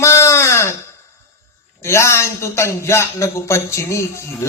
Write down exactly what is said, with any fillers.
man. Kaya ito tanja nagupad siniki.